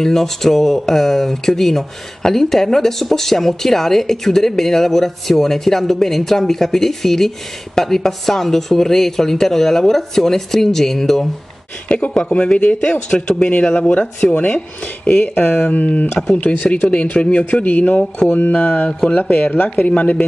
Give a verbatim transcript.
il nostro eh, chiodino all'interno. Adesso possiamo tirare e chiudere bene la lavorazione, tirando bene entrambi i capi dei fili, ripassando sul retro all'interno della lavorazione, stringendo. Ecco qua, come vedete ho stretto bene la lavorazione e ehm, appunto inserito dentro il mio chiodino con, con la perla, che rimane ben